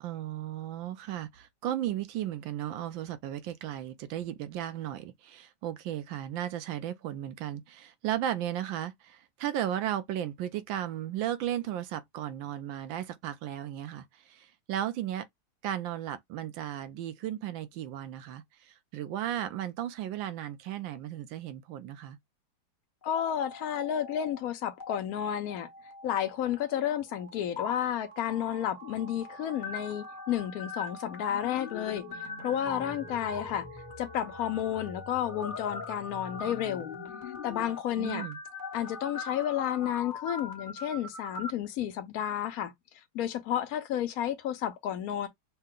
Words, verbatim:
อ๋อค่ะก็มีวิธีเหมือนกันเนาะเอาโทรศัพท์ไปไว้ไกลๆจะได้หยิบยากๆหน่อยโอเคค่ะน่าจะใช้ได้ผลเหมือนกันแล้วแบบเนี้ยนะคะถ้าเกิดว่าเราเปลี่ยนพฤติกรรมเลิกเล่นโทรศัพท์ก่อนนอนมาได้สักพักแล้วอย่างเงี้ยค่ะแล้วทีเนี้ยการนอนหลับมันจะดีขึ้นภายในกี่วันนะคะหรือว่ามันต้องใช้เวลานานแค่ไหนมันถึงจะเห็นผลนะคะก็ถ้าเลิกเล่นโทรศัพท์ก่อนนอนเนี่ยหลายคนก็จะเริ่มสังเกตว่าการนอนหลับมันดีขึ้นในหนึ่งถึงสองสองสัปดาห์แรกเลยเพราะว่าร่างกายอะค่ะจะปรับฮอร์โมนแล้วก็วงจรการนอนได้เร็วแต่บางคนเนี่ยอืม อาจจะต้องใช้เวลานานขึ้นอย่างเช่นสามถึงสี่สสัปดาห์ค่ะโดยเฉพาะถ้าเคยใช้โทรศัพท์ก่อนนอน